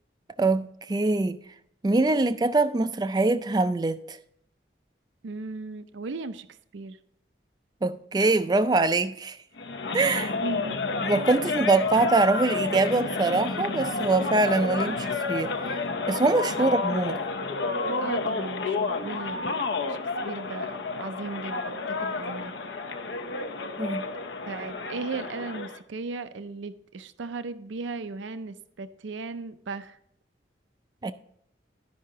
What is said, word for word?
اوكي. مين اللي كتب مسرحية هاملت؟ مم. ويليام شكسبير. اوكي، برافو عليك. ما كنتش متوقعة تعرفي الإجابة بصراحة، بس هو فعلا ويليام شكسبير. بس هو مشهور عموما. اه طبعا مشهور ويليام شكسبير ده عظيم جدا، كاتب عظيم جدا. مم. طيب ايه هي الآلة الموسيقية اللي اشتهرت بيها يوهان سباتيان باخ؟